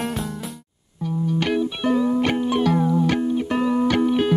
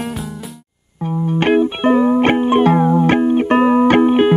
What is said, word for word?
(no speech)